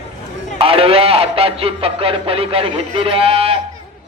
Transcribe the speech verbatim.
आडव्या हाताची पकड पलीकडे घेतलेल्या